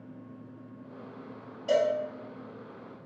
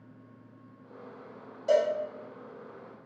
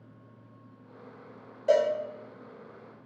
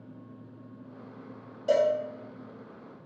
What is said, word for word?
(no speech)